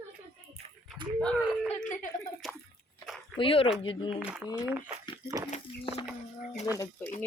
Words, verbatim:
Puyo ra jud mo. Wala nagpainit.